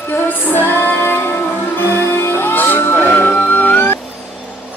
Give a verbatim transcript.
Your smile